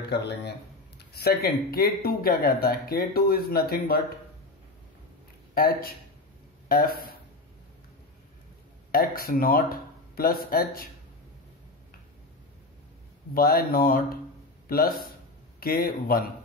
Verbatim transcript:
कर लेंगे। सेकंड के टू क्या कहता है, के two is nothing but H F x not plus H why not plus के वन।